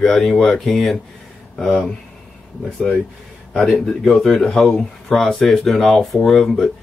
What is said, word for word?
out any way I can. Um, like I say, I didn't go through the whole process doing all four of them, but